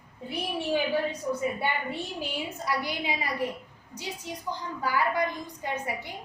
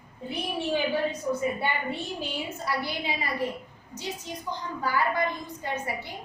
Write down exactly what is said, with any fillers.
renewable resources, that री means again and again, जिस चीज़ को हम बार बार यूज़ कर सकें